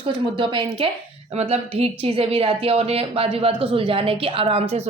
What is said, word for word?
कुछ मुद्दों पे इनके मतलब ठीक चीज़ें भी रहती है और ये वाद विवाद को सुलझाने की आराम से